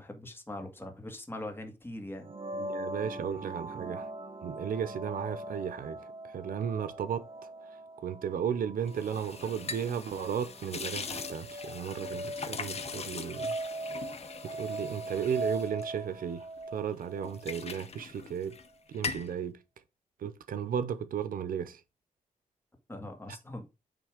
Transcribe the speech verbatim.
بحبش اسمع له بصراحه، ما بحبش اسمع له اغاني كتير يعني. يا باشا اقول لك على حاجه، الليجاسي ده معايا في اي حاجه، لان أنا ارتبطت كنت بقول للبنت اللي انا مرتبط بيها بهارات من الاغاني بتاعتي. يعني مره كانت بتسالني بتقول لي بتقول لي انت ايه العيوب اللي انت شايفها فيه؟ طرد عليها وقمت قايل لها مفيش فيك عيب، يمكن ده عيبك. قلت كان برضه كنت واخده من الليجاسي. اصلا